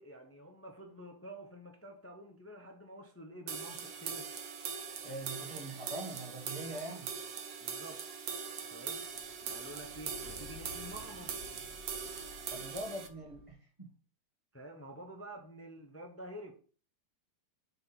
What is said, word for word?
يعني هم فضلوا يقرأوا في المكتبة بتاع أبوهم الكبير لحد ما وصلوا لإيه بالمنطق كده. الكتب المحرمة الغربية يعني. بالظبط. تمام؟ قالوا لك إيه؟ تيجي نقتل بابا. طب بابا ابن ال فاهم؟ ما هو بابا بقى ابن الفاب ده هرب.